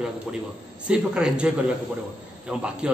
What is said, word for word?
पड़ो से प्रकार एंजॉय करने को पड़ो बाकी